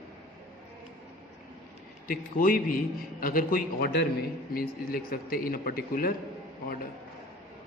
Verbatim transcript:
तो कोई भी अगर कोई ऑर्डर में मीन्स लिख सकते इन अ पर्टिकुलर ऑर्डर,